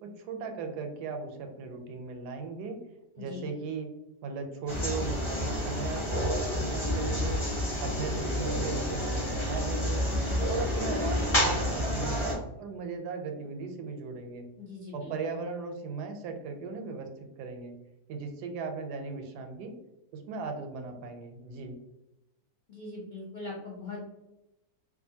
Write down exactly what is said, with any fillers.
वो छोटा कर कर के आप उसे अपने रूटीन में लाएँगे। जैसे जी। कि मतलब छोटे और बड़े समय आप अपने रूटीन के हिसाब से बना लीजिए और अपने आप को सुंदर और मज़ेदार गतिविधि से भी जोड़ेंगे जी, जी, और बिल्कुल। पर्यावरण और सीमाएँ सेट करके उन्हें व्यवस्थित करेंगे कि जिससे कि आपने दैनिक विश्राम की उसमें आदत बना पाएँगे। जी। जी, जी, बिल्कुल, आपका बहुत